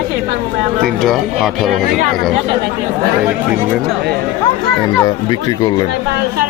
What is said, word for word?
তিনটা আঠারো হাজার টাকা এই কিনলেন বিক্রি করলেন।